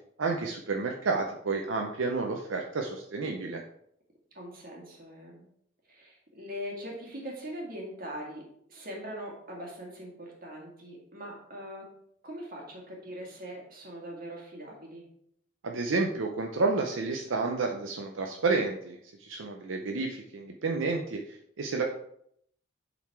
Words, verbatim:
Anche i supermercati poi ampliano l'offerta sostenibile. Ha un senso, ehm. Le certificazioni ambientali sembrano abbastanza importanti, ma, uhm, come faccio a capire se sono davvero affidabili? Ad esempio, controlla se gli standard sono trasparenti, se ci sono delle verifiche indipendenti e se la